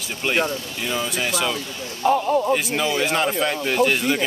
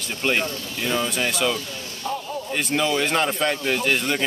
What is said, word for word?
to play. You know what I'm saying? So it's no, it's not a factor. It's just looking